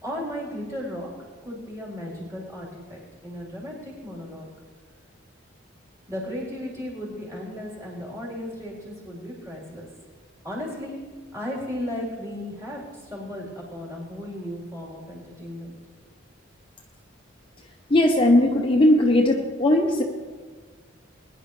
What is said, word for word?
All My Glitter Rock could be a magical artifact in a dramatic monologue. The creativity would be endless and the audience reactions would be priceless. Honestly, I feel like we have stumbled upon a whole new form of entertainment. Yes, and we could even create a point